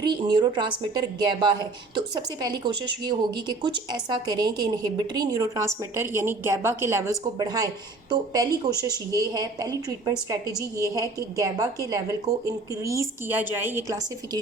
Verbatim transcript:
Neurotransmitter गैबा है। तो सबसे पहली कोशिश ये होगी कि कुछ ऐसा करें कि इनहिबिटरी न्यूरोट्रांसमीटर यानी गैबा के लेवल्स को बढ़ाएं। तो पहली कोशिश ये है, पहली ट्रीटमेंट स्ट्रेटजी ये है कि गैबा के लेवल को इंक्रीज़ किया जाए। ये क्लासिफिकेशन